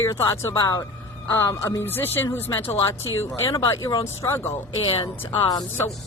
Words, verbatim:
Your thoughts about um, a musician who's meant a lot to you, right, and about your own struggle. And um, so